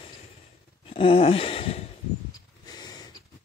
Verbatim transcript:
Uh,